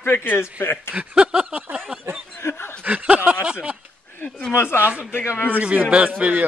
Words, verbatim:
Pick his pick. Awesome. It's the most awesome thing I've ever seen. This is going to be the best video.